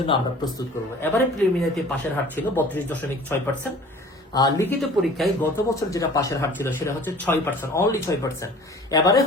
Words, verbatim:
আমরা প্রস্তুত করবো। এবারে প্রিলিমিনারিতে পাশের হার ছিল বত্রিশ দশমিক ছয় পার্সেন্ট। লিখিত পরীক্ষায় গত বছর যেটা পাশের হার ছিল সেটা হচ্ছে ছয় পার্সেন্ট, অনলি ছয় পার্সেন্ট। এবারে